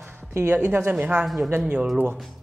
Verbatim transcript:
Thì Intel Zen mười hai nhiều nhân nhiều luồng